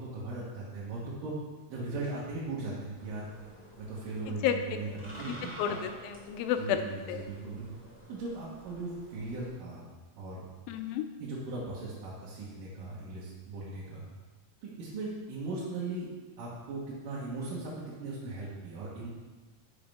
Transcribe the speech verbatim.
तो कमर दर्द करते हैं, बहुतों को जब रिज़ल्ट आते ही टूट जाते हैं कि यार मैं तो फेल होने वाला हूँ, एग्ज़ैक्टली, नहीं कर पाऊँगा। वहीं पे छोड़ देते हैं, गिव अप कर जी, देते जी, हैं। बिल्कुल, बिल्कुल। तो जब आपका जो फेलियर था और हुँ, हुँ। ये जो पूरा प्रोसेस था आपका सीखने का, इंग्लिश बोलने का, तो इसमें इमोशनली आपको कितना इमोशंस आपने कितने उसमें हेल्प किए और इन